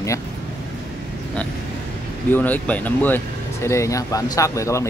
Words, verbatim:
nhé. Đấy. Build en ích bảy năm mươi xê đê nhá, và ấn sắc về các bác này.